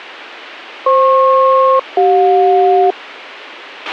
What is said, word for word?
(no speech)